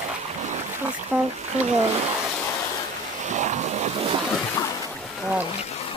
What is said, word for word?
Está escuro. Vale.